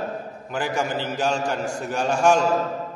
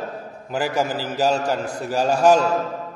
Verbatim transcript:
mereka meninggalkan segala hal